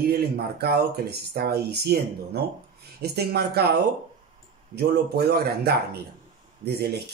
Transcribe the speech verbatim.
el enmarcado que les estaba diciendo, ¿no? Este enmarcado yo lo puedo agrandar, mira, desde la izquierda.